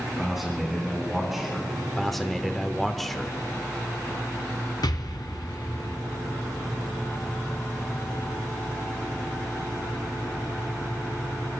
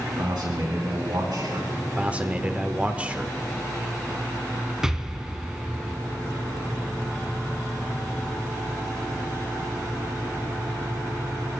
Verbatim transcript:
Fascinated, I watched her. Fascinated, I watched her.